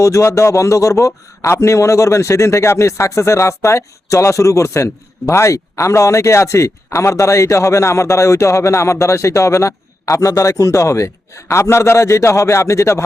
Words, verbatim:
অজুহাত দেওয়া বন্ধ করব, আপনি মনে করবেন সেদিন থেকে আপনি সাকসেসের রাস্তায় চলা শুরু করছেন। ভাই আমরা অনেকে আছি, আমার দ্বারা এইটা হবে না, আমার দ্বারা ওইটা হবে না, আমার দ্বারা সেইটা হবে না। আপনার দ্বারা কোনটা হবে? আপনার দ্বারা যেটা হবে, আপনি যেটা